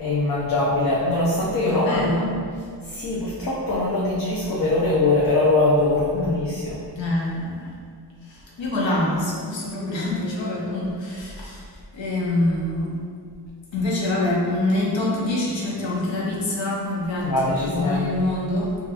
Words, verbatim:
È immangiabile, nonostante io no, Davvero? sì, purtroppo non lo digerisco per ore e ore, però lo adoro, buonissimo. Eh, io con l'annas ho questo problema, diciamo che comunque... Ehm, invece, vabbè, nei top dieci ci mettiamo anche la pizza, il piatto Ah, più buono decisamente. del mondo.